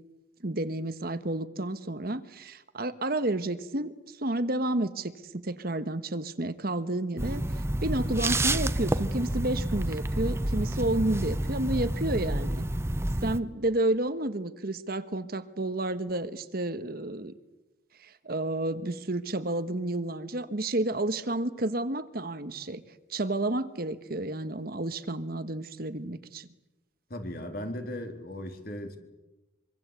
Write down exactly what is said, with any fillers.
deneyime sahip olduktan sonra a- ara vereceksin. Sonra devam edeceksin tekrardan çalışmaya kaldığın yere. Bir noktadan sonra yapıyorsun. Kimisi beş günde yapıyor, kimisi on günde yapıyor ama yapıyor yani. Sende de öyle olmadı mı? Kristal kontak bollarda da işte e, e, bir sürü çabaladın yıllarca. Bir şeyde alışkanlık kazanmak da aynı şey. Çabalamak gerekiyor yani onu alışkanlığa dönüştürebilmek için. Tabii ya bende de o işte